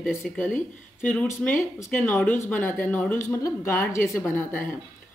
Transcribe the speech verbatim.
Basically. फिर roots में उसके नोडुल्स बनाते हैं, नोडुल्स मतलब गांठ जैसे बनाता है,